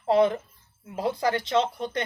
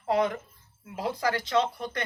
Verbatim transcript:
और बहुत सारे चौक होते हैं।